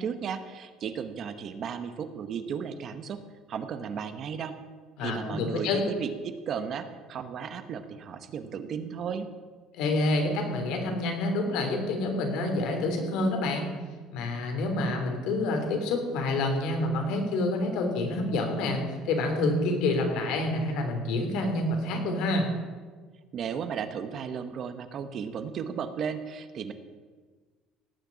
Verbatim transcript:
trước nha, chỉ cần trò chuyện ba mươi phút rồi ghi chú lại cảm xúc, hổng có cần làm bài ngay đâu. Khi mà À, mọi được đó người thấy cái chứ. việc tiếp cận á, không quá áp lực thì họ sẽ dần tự tin thôi. Ê, ê, cái cách mà ghé thăm nhanh á, đúng là giúp cho nhóm mình á dễ thử sức hơn đó bạn. Mà nếu mà mình cứ, ơ, tiếp xúc vài lần nha, mà vẫn thấy chưa có thấy câu chuyện nó hấp dẫn nè, thì bạn thường kiên trì lặp lại nè, hay là mình chuyển sang nhân vật khác luôn ha? Nếu á mà đã thử vài lần rồi mà câu chuyện vẫn chưa có bật lên thì mình